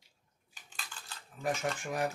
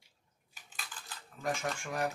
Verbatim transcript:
আমরা সবসময়